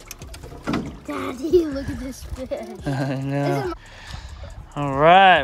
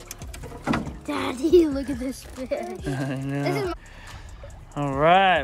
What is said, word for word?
Daddy, look at this fish. I know. All right.